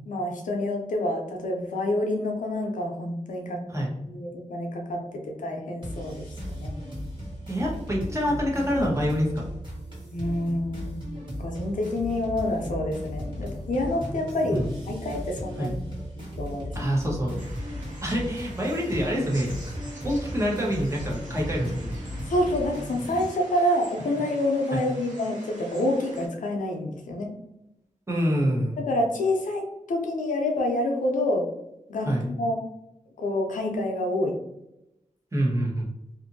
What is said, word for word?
まあ人によっては、例えばバイオリンの子なんかは本当にかっはい。お金かかってて大変そうでしたね。えやっぱ一番お金かかるのはバイオリンですか？うーん、個人的に思うのはそうですね。だってピアノってやっぱり毎回ってそんなにと思うんですね。ああ、そうそう。あれ、バイオリンってあれですよね。大きくなるたびになんか買い替えるんですよね。そうそう、なんかその最初から大人用のバイオリンはちょっと大きいから使えないんですよね。うーだん。から小さい時にやればやるほど楽器はい。のこう買い替えが多い。うんうんうん。